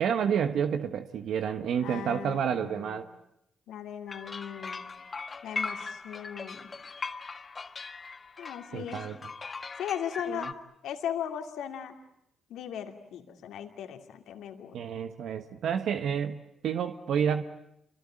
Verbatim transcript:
Era más divertido que te persiguieran e intentar salvar a los Ah, demás. la adrenalina, la emoción. No, sí, es, Total. sí, ese, suena- Sí. ese juego suena divertido, suena interesante, me gusta. Eso es. ¿Sabes qué? Eh, fijo, voy a ir a